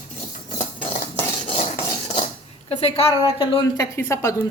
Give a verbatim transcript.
कसं कारळाच्या लोणच्यात ही सपादून